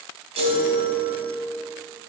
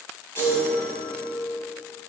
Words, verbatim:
(no speech)